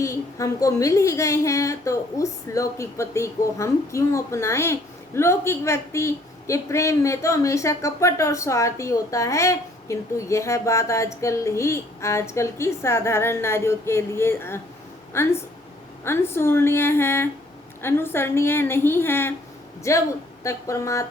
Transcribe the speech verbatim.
हमको मिल ही गए हैं तो उस लौकिक पति को हम क्यों अपनाएं। लौकिक व्यक्ति के प्रेम में तो हमेशा कपट और स्वार्थी होता है, किंतु यह बात आजकल ही आजकल की साधारण नारियों के लिए अनुसरणीय है अनुसरणीय नहीं है। जब तक परमात्मा